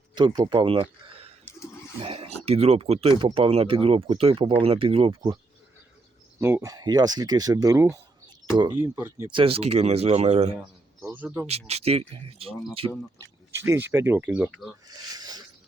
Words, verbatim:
той попав на підробку, той попав на підробку, той попав на підробку. Ну, я скільки все беру, то імпортні це ж скільки ми з вами? чотири чи п'ять років, так.